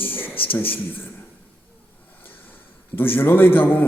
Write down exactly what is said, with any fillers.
szczęśliwym. Do zielonej gałązi